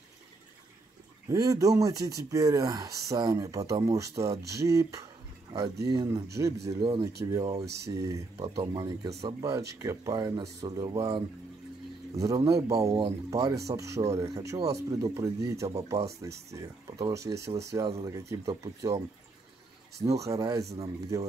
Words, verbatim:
И думайте теперь сами, потому что джип один, джип зеленый кей ви эл си, потом маленькая собачка, Пайнес, Сулливан, взрывной баллон, Парис офшоре. Хочу вас предупредить об опасности, потому что если вы связаны каким-то путем с Нью Хорайзеном, где вы